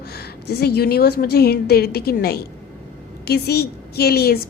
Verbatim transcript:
जैसे यूनिवर्स मुझे हिंट दे रही थी कि नहीं, किसी के लिए